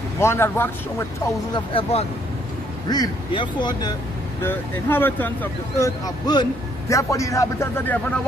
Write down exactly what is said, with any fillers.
Man that walks from with thousands of heaven. Read. Therefore the, the inhabitants of the earth are burned. Therefore the inhabitants of the heaven are